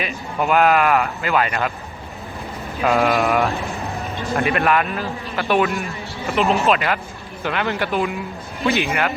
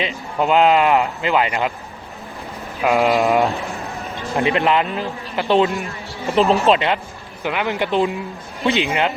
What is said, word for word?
เพราะว่าไม่ไหวนะครับเอ่ออันนี้เป็นร้านการ์ตูนการ์ตูนวงกตนะครับส่วนมากเป็นการ์ตูนผู้หญิงนะครับ